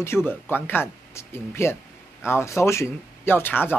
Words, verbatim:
YouTube 观看影片，然后搜寻要查找